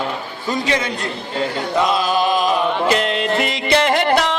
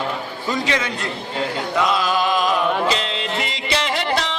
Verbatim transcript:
सुन के रंजी कहता कहता